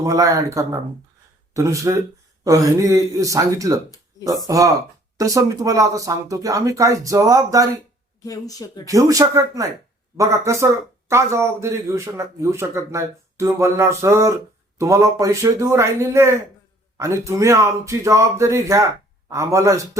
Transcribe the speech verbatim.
तुम्हाला ऍड करणार. तनुश्री ह्यांनी सांगितलं. हा, तसं मी तुम्हाला आता सांगतो की आम्ही काही जबाबदारी घेऊ शकत घेऊ शकत नाही. बघा कसं, का जबाबदारी घेऊ शकत घेऊ शकत नाही. तुम्ही बोलणार सर तुम्हाला पैसे देऊ राहिलेले आणि तुम्ही आमची जबाबदारी घ्या. आम्हाला